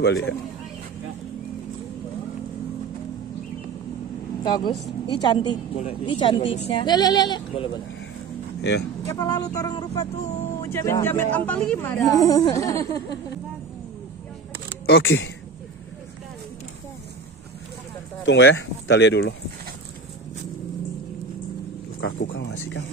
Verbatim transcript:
Balik ya. Bagus, ini cantik. Boleh. Ini cantiknya. Lihat, lihat, lihat. Boleh, boleh. Ya. Siapa lalu torong rupa tuh jamet-jamet ampal lima dah. Oke. Tunggu ya, kita lihat dulu. Kaku Kang masih Kang.